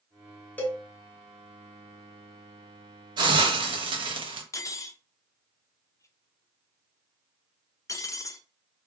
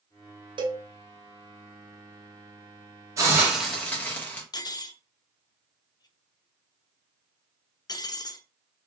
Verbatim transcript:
(no speech)